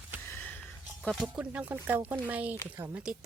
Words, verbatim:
ขอบพระคุณทั้งคนเก่าคนใหม่ที่เขามาติด